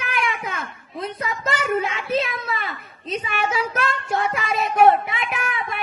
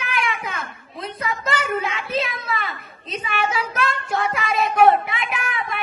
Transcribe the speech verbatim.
था उन सब पर रुलाती अम्मा। इस आंगन का चौथा रेको टाटा।